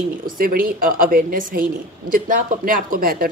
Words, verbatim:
नहीं, उससे बड़ी अवेयरनेस है ही नहीं। जितना आप अपने आप को बेहतर